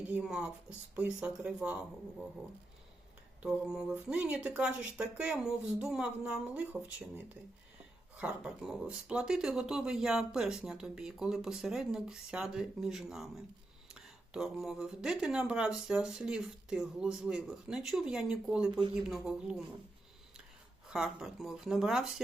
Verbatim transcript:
підіймав списа Кривавого, того мовив: нині ти кажеш таке, мов здумав нам лихо вчинити. Харпард мовив: сплатити готовий я персня тобі, коли посередник сяде між нами. Тор мовив: де ти набрався слів тих глузливих? Не чув я ніколи подібного глуму. Харпард мовив: набрався